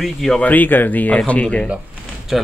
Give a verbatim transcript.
Free किया हुआ है, फ्री कर दी है, ठीक है।